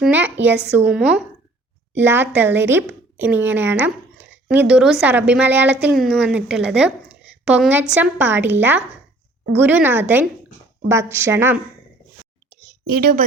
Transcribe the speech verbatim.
പിന്നെ യസൂമു, ലാ തെളിരിബ് എന്നിങ്ങനെയാണ്. ഇനി ദുറൂസ് അറബി മലയാളത്തിൽ നിന്ന് വന്നിട്ടുള്ളത് പൊങ്ങച്ചം പാടില്ല, ഗുരുനാഥൻ, ഭക്ഷണം. വീഡിയോ